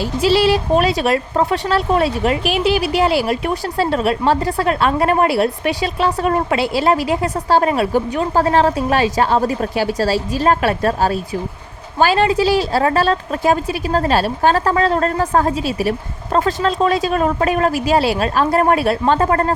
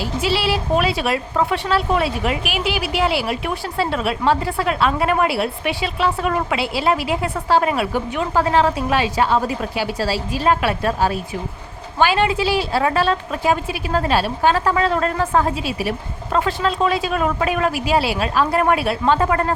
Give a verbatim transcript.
ജില്ലയിലെ കോളേജുകൾ, പ്രൊഫഷണൽ കോളേജുകൾ, കേന്ദ്രീയ വിദ്യാലയങ്ങൾ, ട്യൂഷൻ സെന്ററുകൾ, മദ്രസകൾ, അംഗനവാടികൾ, സ്പെഷ്യൽ ക്ലാസുകൾ ഉൾപ്പെടെ എല്ലാ വിദ്യാഭ്യാസ സ്ഥാപനങ്ങൾക്കും ജൂൺ പതിനാറ് തിങ്കളാഴ്ച അവധി പ്രഖ്യാപിച്ചതായി ജില്ലാ കളക്ടർ അറിയിച്ചു. വയനാട് ജില്ലയിൽ റെഡ് അലർട്ട് പ്രഖ്യാപിച്ചിരിക്കുന്നതിനാലും കനത്ത മഴ തുടരുന്ന സാഹചര്യത്തിലും പ്രൊഫഷണൽ കോളേജുകൾ ഉൾപ്പെടെയുള്ള വിദ്യാലയങ്ങൾ, അംഗനവാടികൾ, മതപഠന